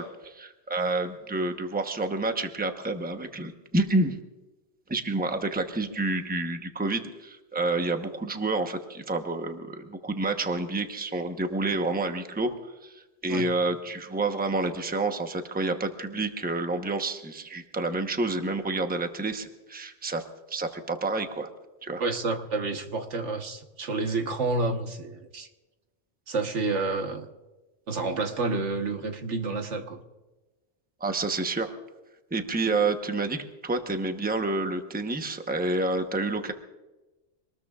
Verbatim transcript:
euh, de, de voir ce genre de match. Et puis après, bah, avec le, excuse-moi, avec la crise du, du, du Covid, euh, il y a beaucoup de joueurs, en fait, qui, enfin, euh, beaucoup de matchs en N B A qui sont déroulés vraiment à huis clos. Et ouais. euh, tu vois vraiment la différence, en fait. Quand il n'y a pas de public, euh, l'ambiance, c'est, c'est juste pas la même chose. Et même regarder à la télé, c'est, ça, ça fait pas pareil, quoi. Tu vois. Ouais, ça, avec les supporters euh, sur les écrans, là, bon, c'est, ça fait, euh, ça remplace pas le, le vrai public dans la salle, quoi. Ah, ça, c'est sûr. Et puis, euh, tu m'as dit que toi, t'aimais bien le, le tennis et euh, t'as eu l'occasion